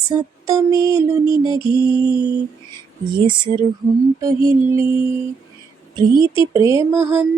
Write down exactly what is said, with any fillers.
ಸತ್ತ ಮೇಲೂ ನಿನಗೆ ಹೆಸರು ಉಂಟು ಇಲ್ಲಿ. ಪ್ರೀತಿ ಪ್ರೇಮ